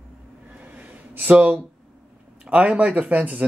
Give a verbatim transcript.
So, I, in my defense, as